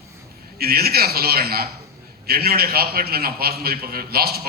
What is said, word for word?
இது எதுக்கு நான் சொல்ல வரேன்னா, என்னுடைய காப்பீட்டில் நான் பார்க்கும்போது இப்போ லாஸ்ட்